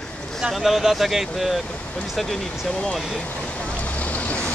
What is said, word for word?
Stando alla Datagate con gli Stati Uniti, siamo molli?